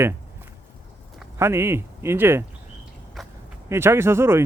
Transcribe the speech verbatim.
하니 이제 자기 스스로